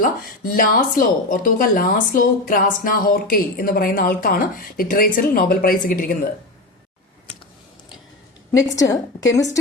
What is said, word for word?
Last law ഓർത്തോക്ക last law ക്രാസ്നാഹോർക്കെ എന്ന് പറയുന്ന ആൾക്കാണ് ലിറ്ററേച്ചറിൽ Nobel prize കിട്ടിയിരിക്കുന്നത്. Next chemistry